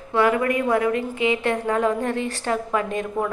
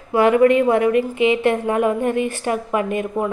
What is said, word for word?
மறுபடியும் மறுபடியும் கேட்டதுனால வந்து ரீஸ்டாக் பண்ணியிருக்கோம்.